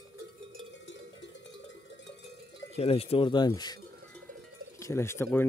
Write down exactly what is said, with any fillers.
Keleş de oradaymış. Keleş de koyun